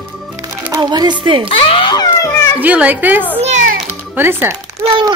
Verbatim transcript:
Oh, what is this? Do you like this? Yeah. What is that?